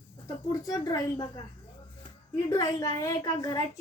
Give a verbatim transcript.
आता पुढचं ड्रॉइंग बघा. ही ड्रॉइंग आहे एका घराची.